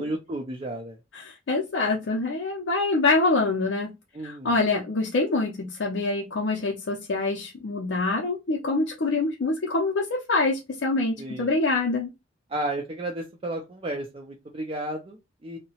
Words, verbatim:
No YouTube já, né. Exato, eh, vai vai rolando, né. Uhum. Olha, gostei muito de saber aí como as redes sociais mudaram e como descobrimos música e como você faz especialmente. Muito Sim. obrigada. Ah, eu que agradeço pela conversa. Muito obrigado e